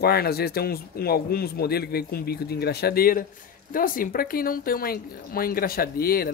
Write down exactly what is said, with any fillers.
Quarna, às vezes tem uns, um, alguns modelos que vem com bico de engraxadeira. Então assim, para quem não tem uma, uma engraxadeira,